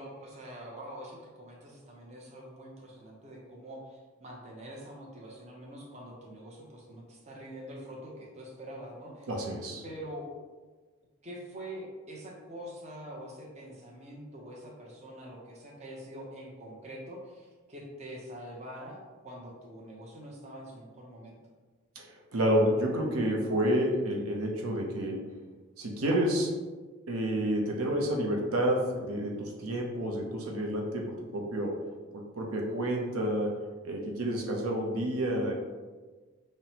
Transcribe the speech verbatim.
O sea, wow, eso que comentas también es algo muy impresionante de cómo mantener esa motivación, al menos cuando tu negocio pues no te está rindiendo el fruto que tú esperabas, ¿no? Así es. Pero, ¿qué fue esa cosa o ese pensamiento o esa persona, lo que sea que haya sido en concreto, que te salvara cuando tu negocio no estaba en su mejor momento? Claro, yo creo que fue el, el hecho de que si quieres eh, tener esa libertad de, de tus tiempos, de tú salir adelante por tu propio, por tu propia cuenta, eh, que quieres descansar un día,